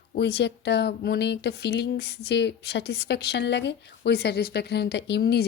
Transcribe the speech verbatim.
ওই যে একটা মনে একটা ফিলিংস যে স্যাটিসফ্যাকশান লাগে, ওই স্যাটিসফ্যাকশানটা এমনি